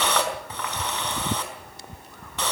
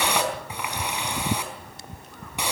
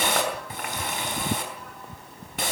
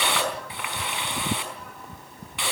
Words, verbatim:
(no speech)